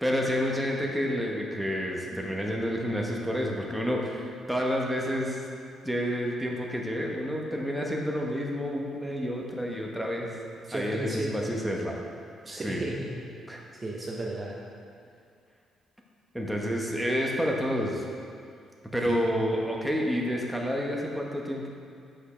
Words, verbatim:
Pero sí hay mucha gente que, le- que se termina yendo al gimnasio es por eso, porque uno todas las veces, lleve el tiempo que lleve, uno termina haciendo lo mismo una y otra y otra vez ahí en Cierto, ese espacio sí. cerrado. Sí. Sí, sí, eso es verdad. Entonces es para todos. Pero, ok, ¿y de escalada y hace cuánto tiempo?